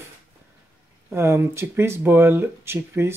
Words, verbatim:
um, chickpeas, boil chickpeas.